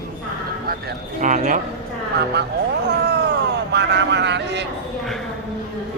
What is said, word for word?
มาเตียนอ่านแล้วมามาโอ้มานามานานี่เอง